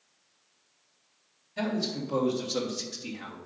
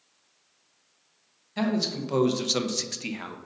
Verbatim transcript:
Now it's composed of some sixty houses.